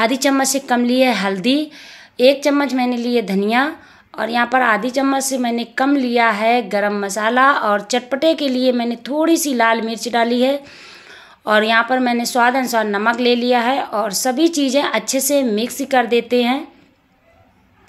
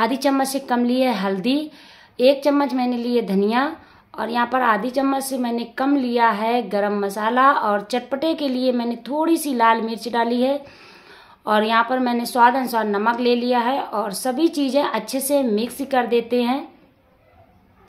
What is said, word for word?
आधी चम्मच से कम ली है हल्दी, एक चम्मच मैंने लिए धनिया और यहाँ पर आधी चम्मच से मैंने कम लिया है गरम मसाला और चटपटे के लिए मैंने थोड़ी सी लाल मिर्च डाली है और यहाँ पर मैंने स्वाद अनुसार नमक ले लिया है और सभी चीज़ें अच्छे से मिक्स कर देते हैं।